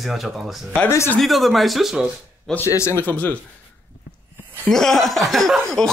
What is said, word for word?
Dat je wat anders... Hij wist dus niet dat het mijn zus was. Wat is je eerste indruk van mijn zus?